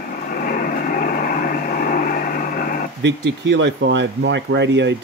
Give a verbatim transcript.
Victor Kilo five, Mike Radio.